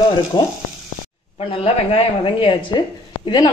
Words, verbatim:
இருக்கும். இப்போ நல்லா வெங்காயம் வதங்கியாச்சு. இதை